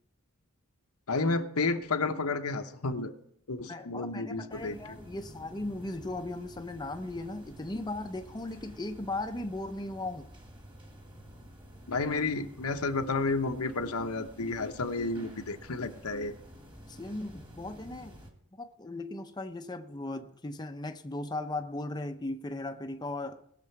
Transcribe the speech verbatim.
भाई मैं पेट पकड़ पकड़ के हंसा हूँ उस मैं और मैंने मूवीज पता को है देख के। यार, ये सारी मूवीज जो अभी हमने सबने नाम लिए ना, इतनी बार देखा हूँ लेकिन एक बार भी बोर नहीं हुआ हूँ। भाई मेरी मैं सच बता रहा हूँ, मेरी मम्मी परेशान हो जाती है, हर समय यही मूवी देखने लगता है। इसलिए बहुत है ना, बहुत। लेकिन उसका जैसे अब नेक्स्ट दो साल बाद बोल रहे हैं कि फिर हेरा फेरी का